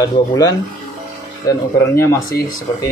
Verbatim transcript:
dua bulan dan ukurannya masih seperti ini.